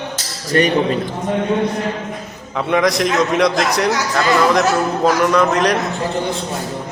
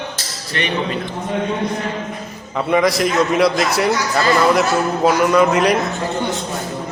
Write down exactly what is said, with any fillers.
সেই গোপীনাথ, আপনারা সেই গোপীনাথ দেখছেন। এখন আমাদের প্রভু বর্ণনাও দিলেন।